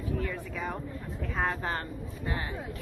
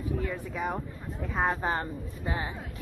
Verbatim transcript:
a few years ago. They have um, the